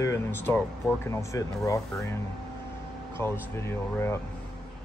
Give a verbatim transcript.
And then start working on fitting the rocker in and call this video a wrap.